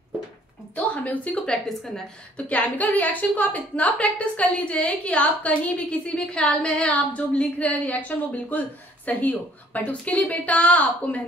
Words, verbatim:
तो हमें उसी को प्रैक्टिस करना है। तो केमिकल रिएक्शन को आप इतना प्रैक्टिस कर लीजिए कि आप कहीं भी किसी भी ख्याल में हैं, आप जो लिख रहे हैं रिएक्शन वो बिल्कुल सही हो। बट उसके लिए बेटा आपको मेहनत